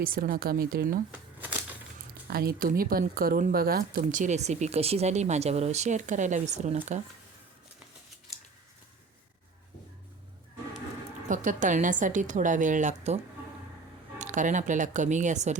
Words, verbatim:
विसरू नका मैत्रिणींनो, आणि तुम्ही पण करून बघा. तुमची रेसिपी कशी झाली माझ्याबरोबर शेअर करायला विसरू नका. फक्त तळण्यासाठी थोडा वेळ लागतो, कारण आपल्याला कमी गॅसवर